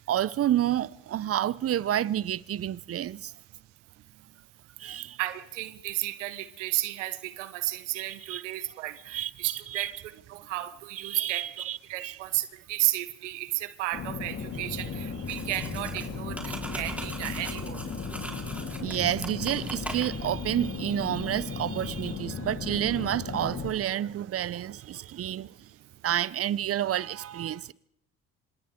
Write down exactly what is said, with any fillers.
also know how to avoid negative influence. I think digital literacy has become essential in today's world. Students should know how to use technology responsibility safely. It's a part of education we cannot ignore any anymore. Yes, digital skill open enormous opportunities, but children must also learn to balance screen time and real world experiences.